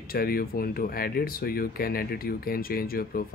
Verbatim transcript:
your phone to edit, so you can edit, you can change your profile.